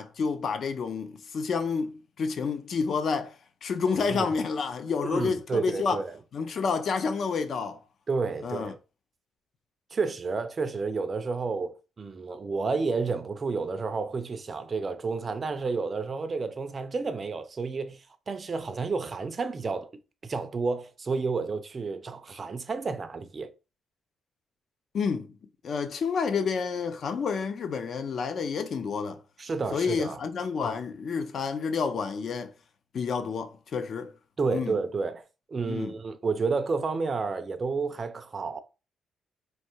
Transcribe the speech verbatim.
就把这种思乡之情寄托在吃中餐上面了。有时候就嗯，特对别希望对对能吃到家乡的味道。对对，嗯确实确实有的时候，嗯，我也忍不住有的时候会去想这个中餐，但是有的时候这个中餐真的没有，所以但是好像又韩餐比较比较多，所以我就去找韩餐在哪里。嗯，呃，清迈这边韩国人、日本人来的也挺多的，是的，所是的。以韩餐馆、日餐、日料馆也比较多，确实。对对嗯对，嗯，嗯。我觉得各方面儿也都还好。